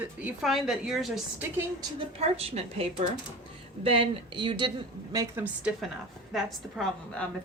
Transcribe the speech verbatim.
you find that yours are sticking to the parchment paper, then you didn't make them stiff enough. That's the problem. Um, if